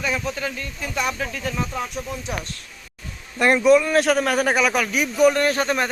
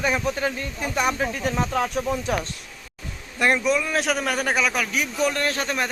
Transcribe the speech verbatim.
দেখেন প্রত্যেকটা ডিপ কিন্তু আপডেট ডিজাইন মাত্র আটশো পঞ্চাশ। দেখেন গোল্ডেনের সাথে ম্যাজেন্টা কালার করা, ডিপ গোল্ডেনের সাথে